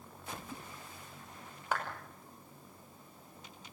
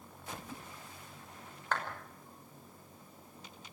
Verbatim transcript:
(no speech)